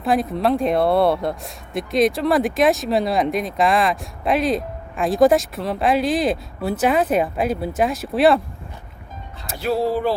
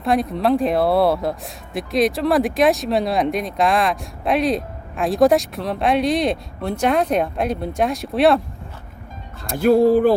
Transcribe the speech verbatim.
판이 금방 돼요. 그래서 늦게 좀만 늦게 하시면은 안 되니까 빨리 아 이거다 싶으면 빨리 문자 하세요. 빨리 문자 하시고요. 가져오러